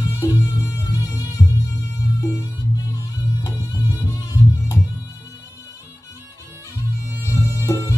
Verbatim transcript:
(no speech)